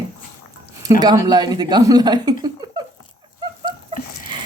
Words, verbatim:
গামলায় নিতে গামলায়